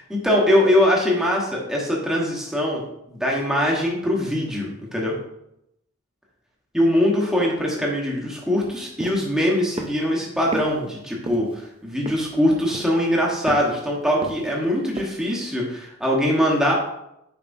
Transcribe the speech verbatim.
Então, eu eu achei massa essa transição da imagem para o vídeo, entendeu? E o mundo foi indo para esse caminho de vídeos curtos e os memes seguiram esse padrão de, tipo, vídeos curtos são engraçados. Então, tal que é muito difícil alguém mandar